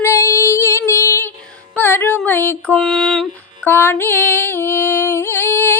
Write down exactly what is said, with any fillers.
இனி மறுமைக்கும் காணே.